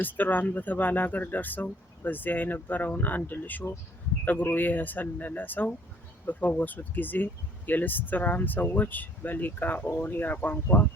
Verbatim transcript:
ምስጢሯን በተባለ አገር ደርሰው በዚያ የነበረውን አንድ ልሾ እግሩ የሰለለ ሰው በፈወሱት ጊዜ የልስጥራን ሰዎች በሊቃኦንያ ቋንቋ